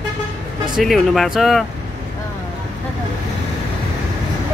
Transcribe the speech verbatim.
हँसिली हुनु भएको छ।